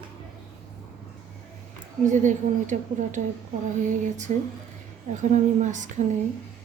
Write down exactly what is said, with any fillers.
এই যে দেখুন এটা পুরোটা করা হয়ে গেছে। এখন আমি মাঝখানে